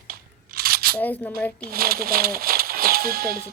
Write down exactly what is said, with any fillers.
നമ്മുടെ teammate exit അടിച്ച്